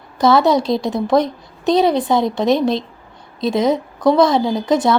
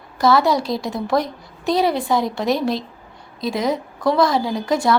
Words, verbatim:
காதால் கேட்டதும் போய் தீர விசாரிப்பதே மெய். இது கும்பகர்ணனுக்கு ஜாம